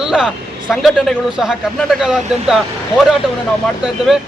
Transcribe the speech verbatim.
ಎಲ್ಲ ಸಂಘಟನೆಗಳು ಸಹ ಕರ್ನಾಟಕದಾದ್ಯಂತ ಹೋರಾಟವನ್ನು ನಾವು ಮಾಡ್ತಾ ಇದ್ದೇವೆ.